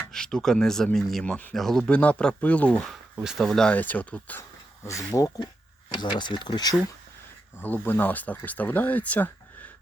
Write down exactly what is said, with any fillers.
штука незамінима. Глибина пропилу виставляється отут збоку. Зараз відкручу. Глибина ось так виставляється.